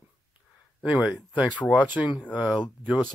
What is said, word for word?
Anyway, thanks for watching. Uh, give us